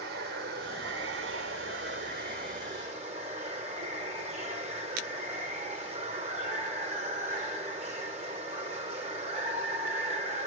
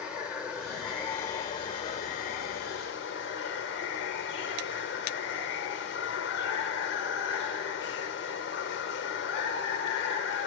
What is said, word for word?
(no speech)